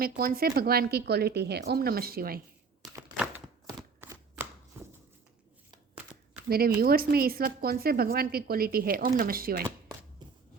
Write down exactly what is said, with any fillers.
में कौन से भगवान की क्वालिटी है? ओम नमः शिवाय। मेरे व्यूअर्स में इस वक्त कौन से भगवान की क्वालिटी है? ओम नमः शिवाय।